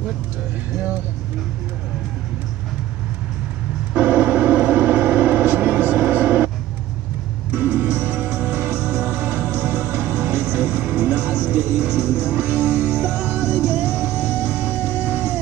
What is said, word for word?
What the hell? Jesus. Last day to start again.